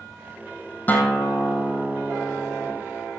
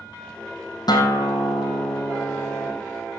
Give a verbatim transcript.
(no speech)